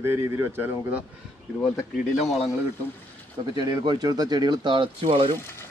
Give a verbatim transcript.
ഇതേ രീതിയിൽ വെച്ചാൽ നമുക്കിതാ ഇതുപോലത്തെ കിടിലം വളങ്ങൾ കിട്ടും. ഇതൊക്കെ ചെടികൾക്ക് ഒഴിച്ചു കൊടുത്താൽ ചെടികൾ തഴച്ച് വളരും.